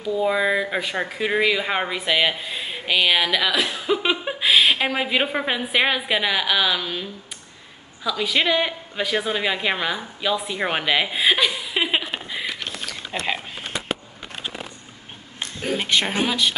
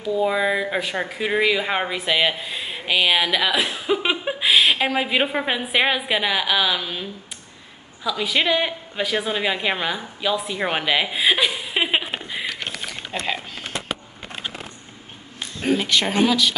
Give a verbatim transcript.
board or charcuterie, however you say it, and uh, and my beautiful friend Sarah is gonna um, help me shoot it, but she doesn't want to be on camera. Y'all see her one day. Okay. Make sure how much.